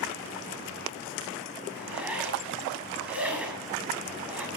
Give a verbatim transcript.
(no speech)